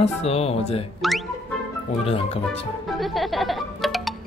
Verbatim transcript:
샀어 어제. 오늘은 안 까봤지.